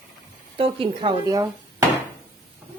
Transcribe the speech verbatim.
โตกินข้าวเดียว